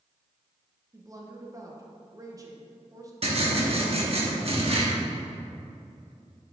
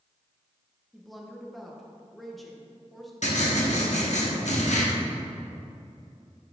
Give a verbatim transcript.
He blundered about, raging, hoarse voice, and voice.